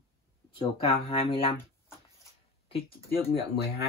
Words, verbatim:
chiều cao hai mươi lăm, kích thước miệng mười hai